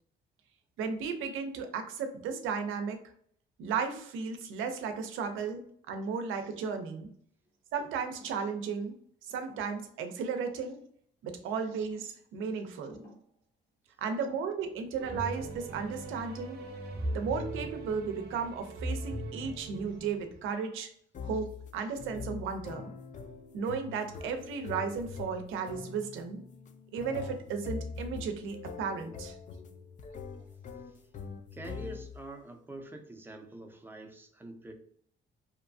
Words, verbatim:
When we begin to accept this dynamic, life feels less like a struggle and more like a journey, sometimes challenging, sometimes exhilarating, but always meaningful. And the more we internalize this understanding, the more capable we become of facing each new day with courage, hope, and a sense of wonder, knowing that every rise and fall carries wisdom, even if it isn't immediately apparent. Careers are a perfect example of life's unpredictability.